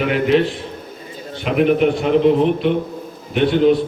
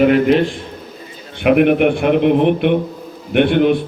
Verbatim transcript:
দেশ স্বাধীনতার সার্বভৌমত্ব দেশের